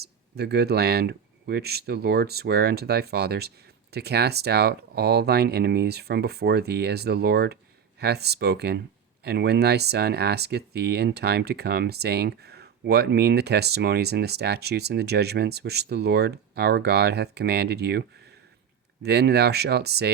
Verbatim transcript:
the good land which the Lord sware unto thy fathers, to cast out all thine enemies from before thee, as the Lord hath spoken. And when thy son asketh thee in time to come, saying, What mean the testimonies and the statutes and the judgments which the Lord our God hath commanded you? Then thou shalt say